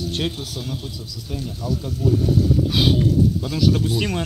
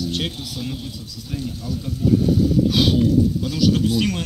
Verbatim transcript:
Человек находится в состоянии алкоголя. Фу. Потому что допустимое